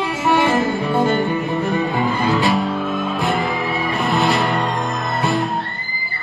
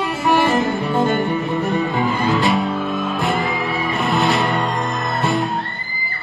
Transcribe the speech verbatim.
(no speech)